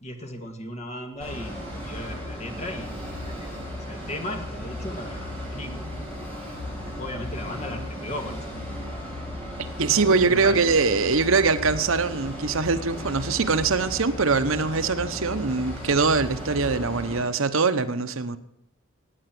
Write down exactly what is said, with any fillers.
y este se consiguió una banda y escribió la, la letra y o sea, el tema está hecho como una película. Obviamente la banda la repegó con eso. Y sí, pues yo creo que yo creo que alcanzaron quizás el triunfo, no sé si con esa canción, pero al menos esa canción quedó en la historia de la humanidad, o sea, todos la conocemos.